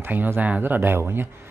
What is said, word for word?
thanh nó ra rất là đều nhé.